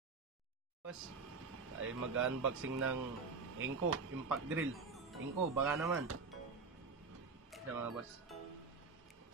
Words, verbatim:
Ay mag-unboxing ng Inco impact drill. Inco, baka naman. Siya mga boss.